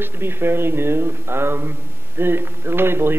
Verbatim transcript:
to be fairly new. Um, the, the label